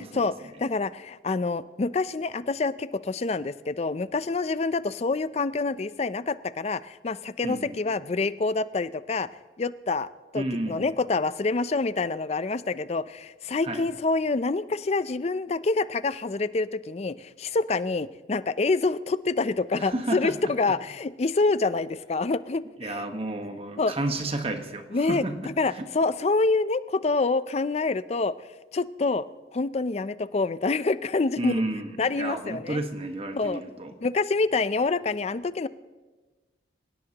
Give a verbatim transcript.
そう。だから、あの、昔ね、私は結構年なんですけど、昔の自分だとそういう環境なんて一切なかったから、まあ酒の席うん。は無礼講だったりとか、酔ったう時のね、ん。ことは忘れましょうみたいなのがありましたけど、最近はいはい。そういう何かしら自分だけが他が外れてる時に、密かになんか映像を撮ってたりとかする人がいそうじゃないですか。いやー、もう、そう。監視社会ですよ。ねえ、だから、そう、そういうね、ことを考えると、ちょっと、本当にやめとこうみたいな感じうになん。いりまやー、すよね。本当ですね。言われてみるそう。と。昔みたいにおおらかに、あの時の